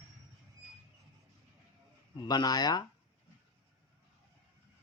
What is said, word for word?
बनाया